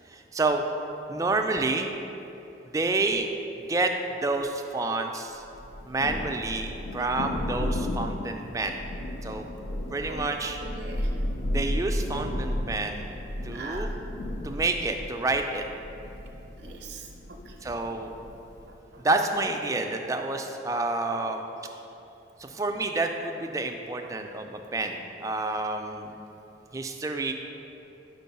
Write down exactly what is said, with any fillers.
So normally they get those fonts manually from those fountain pen. So pretty much they use fountain pen to to make it, to write it. Yes. Okay. So that's my idea. That that was uh, so for me that would be the importance of a pen. Um, history